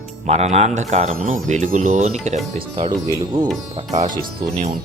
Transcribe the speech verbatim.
మరణాంధకారమును వెలుగులోనికి రప్పిస్తాడు. వెలుగు ప్రకాశిస్తూనే ఉంటుంది.